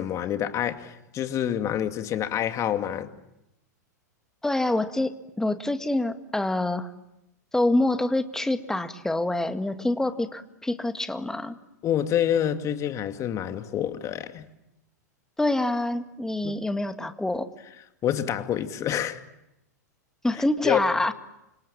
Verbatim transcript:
什么啊？你的爱就是忙你之前的爱好吗？对啊，我最我最近呃周末都会去打球诶，你有听过皮克皮克球吗？哦，这个最近还是蛮火的诶，对啊，你有没有打过？我只打过一次，啊，真有假啊